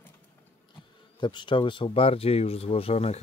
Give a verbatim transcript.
Te pszczoły są bardziej już złożone